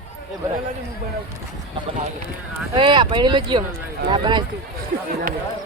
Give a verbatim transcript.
એ બનાવી. એ આ પૈણી લો જીઓ. ના બનાવીશ તું.